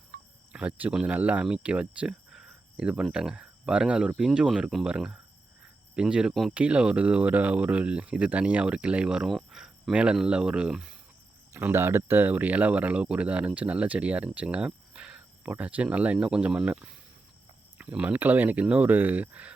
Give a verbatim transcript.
வச்சு கொஞ்சம் நல்லா அமுக்கி வச்சு இது பண்ணிட்டேங்க. பாருங்கள், அதில் ஒரு பிஞ்சு ஒன்று இருக்கும் பாருங்கள், பிஞ்சு இருக்கும். கீழே ஒரு ஒரு ஒரு இது தனியாக ஒரு கிளை வரும். மேலே நல்ல ஒரு அந்த அடுத்த ஒரு இலை வர அளவுக்கு ஒரு இதாக இருந்துச்சு. நல்ல செடியாக இருந்துச்சுங்க. போட்டாச்சு. நல்லா இன்னும் கொஞ்சம் மண் மண் கலவை எனக்கு இன்னும் ஒரு